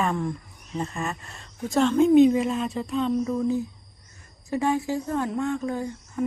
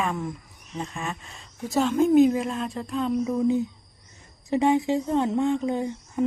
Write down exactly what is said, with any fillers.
ทำนะคะกูจะไม่มีเวลาจะทำดูนี่จะได้ใช้สอนมากเลย